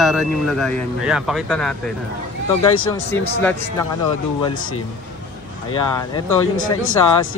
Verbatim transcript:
yung lagayan niya. Ayan, pakita natin. Ito guys yung SIM slots ng ano, dual SIM. Ayan, ito yung sa isa